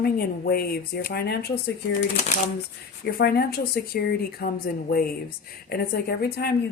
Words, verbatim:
in waves. Your financial security comes, your financial security comes in waves. And it's like every time you